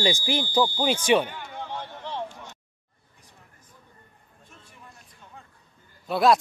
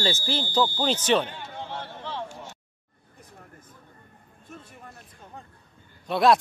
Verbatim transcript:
spinto, punizione. Ragazzi